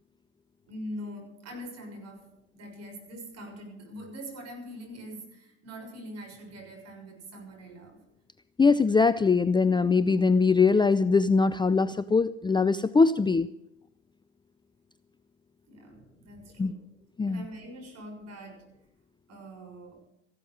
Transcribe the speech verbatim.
No, understanding of that, yes, this counted. This, what I'm feeling, is not a feeling I should get if I'm with someone I love. Yes, exactly. And then uh, maybe then we realize that this is not how love suppose love is supposed to be. Yeah, that's true. And Yeah. I'm very much shocked that uh,